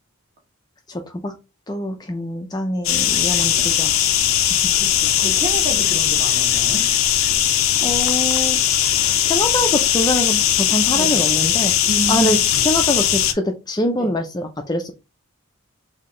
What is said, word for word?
그쵸. 도박도 굉장히 위험한 길이죠. 그 캐나다도 그런 게 많았나요? 어 캐나다에서 주변에서 그런 사람은 없는데 아 네 음. 캐나다에서 그 그때 지인분 말씀 아까 드렸었